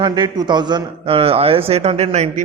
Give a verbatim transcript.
hundred, two thousand, uh, I S eight hundred nineteen